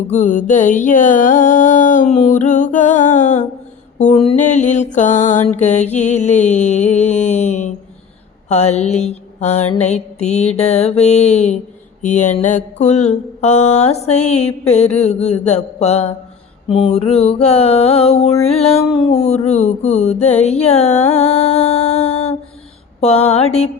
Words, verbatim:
முருகுதையா முருகா உன்னெழில் காண்கையிலே அள்ளி அணைத்திடவே எனக்குள் ஆசை பெருகுதப்பா. முருகா உள்ளம் உருகுதையா பாடி